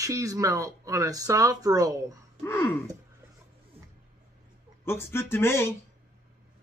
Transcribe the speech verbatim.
cheese melt on a soft roll. Hmm. Looks good to me.